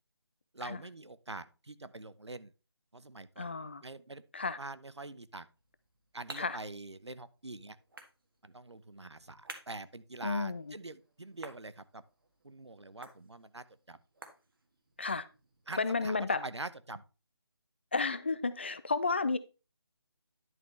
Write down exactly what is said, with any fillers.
เราค่ไม่ะ มีโอกาสที่จะไปลงเล่น เพราะสมัยกอ่๋อ อนไม่ ไม่ได้ ค่บ้ะ านไม่ค่อยมีตังค์ การที่คจะ่ไปะ เล่นฮอกกี อย่างเงี้ย มันต้องลงทุนมหาศาล แต่เป็นกีอืฬาเช่นเดีม ยว เช่นเดียวกันเลยครับกับคุณหมวกเลยว่า ผมว่ามันน่าจดจำ ค่ะ อา มัน มัน ถามว่มัน าทำไมแบบ ถึงน่าจดจำ? เพราะว่ามี